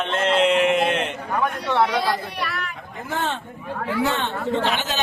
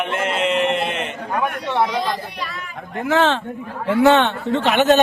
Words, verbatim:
ना ना